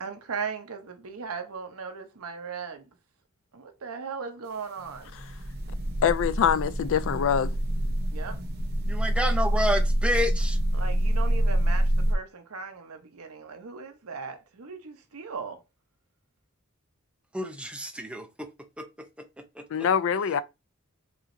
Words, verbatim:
I'm crying because the beehive won't notice my rugs. What the hell is going on? Every time it's a different rug. Yep. You ain't got no rugs, bitch. Like, you don't even match the person crying in the beginning. Like, who is that? Who did you steal? Who did you steal? No, really. I